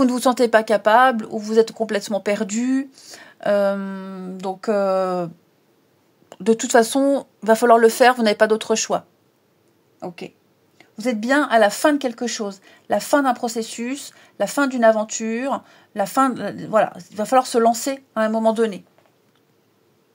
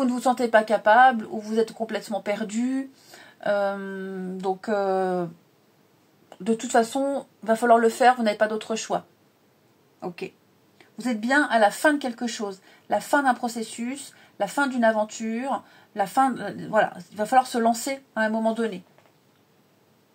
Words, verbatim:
vous ne vous sentez pas capable ou vous êtes complètement perdu. Euh, donc, euh, de toute façon, il va falloir le faire, vous n'avez pas d'autre choix. Ok. Vous êtes bien à la fin de quelque chose, la fin d'un processus, la fin d'une aventure, la fin, de, voilà, il va falloir se lancer à un moment donné.